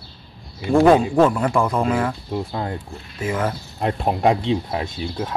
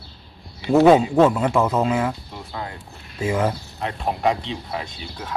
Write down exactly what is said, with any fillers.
我我我问个道通的啊，多啥个？对啊，爱同甲救开始，佮。